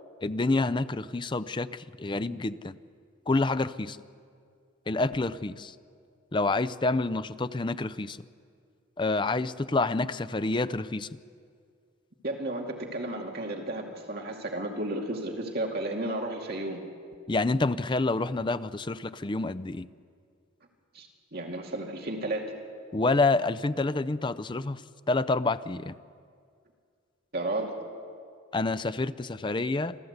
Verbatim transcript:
الدنيا هناك رخيصة بشكل غريب جدا، كل حاجة رخيصة، الأكل رخيص، لو عايز تعمل نشاطات هناك رخيصة، آه عايز تطلع هناك سفريات رخيصة. يا ابني وانت بتتكلم على مكان غير دهب اصلا، انا حاسك عمال تقول لي رخيص رخيص كده وكأني انا اروح الفيوم. يعني انت متخيل لو رحنا دهب هتصرف لك في اليوم قد ايه؟ يعني مثلا ألفين تلاتة. ولا ألفين تلاتة دي انت هتصرفها في تلات أربع ايام. يا راجل انا سافرت سفرية